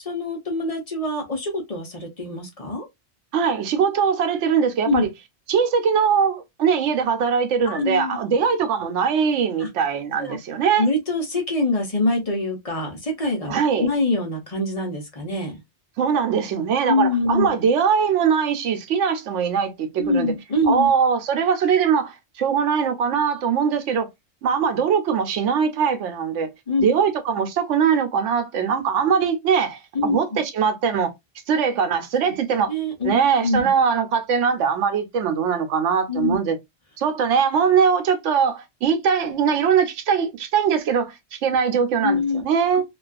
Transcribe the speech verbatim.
そのお友達はお仕事はされていますか？はい、仕事をされてるんですけど、やっぱうん。り親戚のね、家で働いてるあので、あ、出会いとかもないあ、あ、みたいなんでじゃあ、すよね。割と世間が狭いというか、世界がはい。狭いような感じなんですかね？そうなんですよね。だから、うんうん。あんまり出会いもないし、好きな人もいないって言ってくるんで、うん、うん。ああ、それはそれで、ま、しょうがないのかなと思うんですけど、まあ、あんま努力もしないタイプなんで、うん。出会いとかもしたくないのかなって、なんかあんまりね、あ、思っうんうん。てしまっても失礼かな、失礼って言っても、ね、うんね、人うん。のあの勝手なんであんまり言ってもどうなのかなっうん。て思うんで、ちょっとね、本音をちょっと言いたいないろんな聞きたい聞きたいんですけど、聞けない状況うなんですよーん。ね。